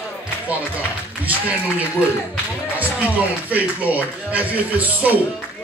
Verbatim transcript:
Father God, we stand on your word. I speak on faith, Lord, as if it's so.